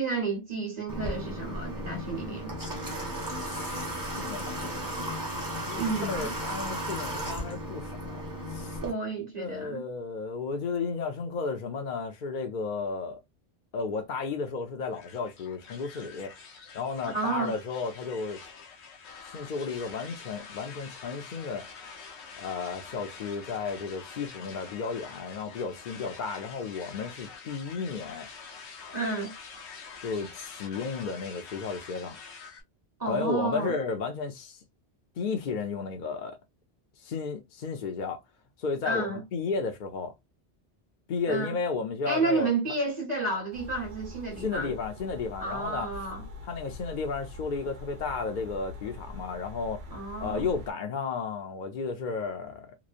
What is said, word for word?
那你记忆深刻的是什么？在大学里面？嗯，我也觉得。呃，我觉得印象深刻的是什么呢？是这个，呃，我大一的时候是在老校区成都市里，然后呢，大二的时候他就新修了一个完全完全全新的。呃，校区在这个西浦那边比较远，然后比较新比较大，然后我们是第一年，嗯，就启用的那个学校的学生，等于我们是完全第一批人用那个新新学校，所以在我们毕业的时候，毕业，因为我们学校，哎，那你们毕业是在老的地方还是新的地方？新的地方，新的地方。然后呢，他那个新的地方修了一个特别大的这个体育场嘛，然后呃又赶上我记得是